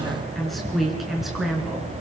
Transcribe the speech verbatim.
and squeak and scramble.